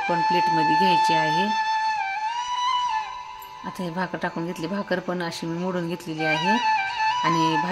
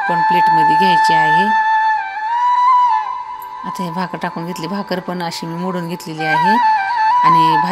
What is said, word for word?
पण प्लेटमध्ये घ्यायची आहे। आता हे भाकर टाकून घेतली, भाकर पण अशी मी मोडून घेतलेली आहे आणि